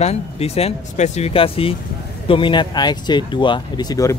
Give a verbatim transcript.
Dan desain spesifikasi Dominar A X C dua edisi dua ribu